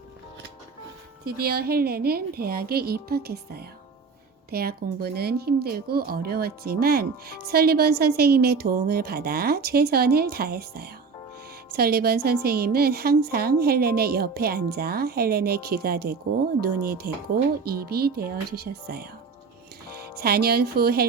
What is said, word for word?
드디어 헬렌은 대학에 입학했어요. 대학 공부는 힘들고 어려웠지만 설리번 선생님의 도움을 받아 최선을 다했어요. 설리번 선생님은 항상 헬렌의 옆에 앉아 헬렌의 귀가 되고 눈이 되고 입이 되어 주셨어요. 사 년 후 헬렌